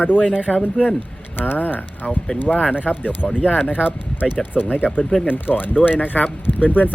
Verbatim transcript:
ด้วยนะครับเพื่อนๆอ่าเอาเป็นว่านะครับเดี๋ยวขออนุญาตนะครับไปจัดส่งให้กับเพื่อนๆกันก่อนด้วยนะครับเพื่อนๆ